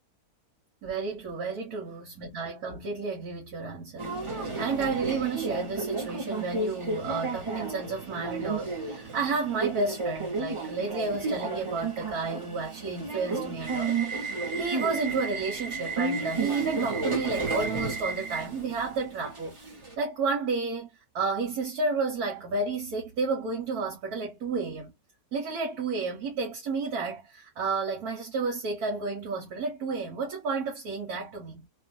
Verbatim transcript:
Very true, very true, Smita. I completely agree with your answer. And I really want to share this situation when you uh, talking in sense of man and all. I have my best friend. Like lately, I was telling you about the guy who actually influenced me and all. He was into a relationship and uh, he even talked to me like almost all the time. We have that rapport. Like one day, uh, his sister was like very sick. They were going to hospital at two a m. Literally at two a m. He texted me that uh, like my sister was sick. I'm going to hospital at two a m. What's the point of saying that to me?